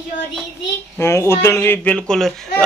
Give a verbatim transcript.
उदन भी बिल्कुल